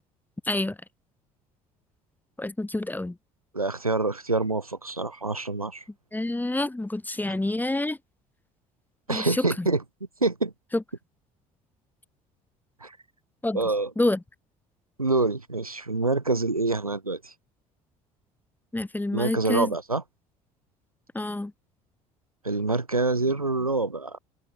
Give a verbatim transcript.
ايوه ايوه. هو اسمه كيوت قوي. لا، اختيار اختيار موفق الصراحة، عشرة من عشرة. آه ما كنتش يعني ياه. ماشي شكرا. شكرا. اتفضل اه، دور. دوري. ماشي، في المركز الايه احنا دلوقتي؟ انا في المركز المركز. الرابع صح؟ اه. في المركز الرابع.